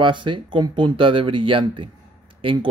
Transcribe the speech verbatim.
base con punta de brillante. En